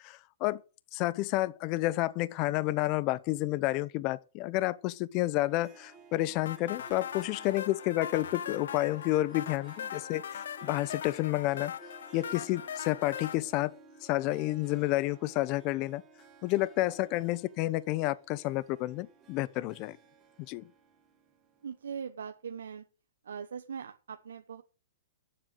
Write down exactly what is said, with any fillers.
और साथ ही साथ अगर जैसा आपने खाना बनाना और बाकी ज़िम्मेदारियों की बात की, अगर आपको स्थितियाँ ज़्यादा परेशान करें, तो आप कोशिश करें कि इसके वैकल्पिक उपायों की ओर भी ध्यान दें, जैसे बाहर से टिफ़िन मँगाना या किसी सहपाठी के साथ साझा इन ज़िम्मेदारियों को साझा कर लेना। मुझे लगता है ऐसा करने से कहीं न कहीं आपका समय प्रबंधन बेहतर हो जाएगा। जी। जी, वाक़ई में अ, सच में आ आपने बहुत